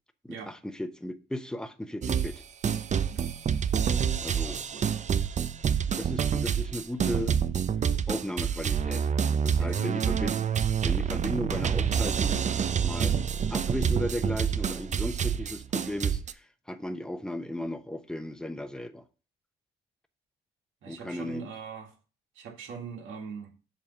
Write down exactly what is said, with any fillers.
Mit Ja. achtundvierzig, mit bis zu achtundvierzig Bit. Also, das ist, das ist eine gute Aufnahmequalität. Das heißt, wenn die Verbindung, wenn die Verbindung bei einer Aufzeichnung mal abbricht oder dergleichen oder ein sonst technisches Problem ist, hat man die Aufnahme immer noch auf dem Sender selber. Ja, Und ich habe kann schon, dann, äh, ich habe schon ähm,